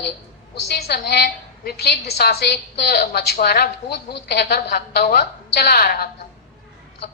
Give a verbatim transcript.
उसी समय विपरीत दिशा से एक मछुआरा भूत भूत कहकर भागता हुआ चला आ रहा था।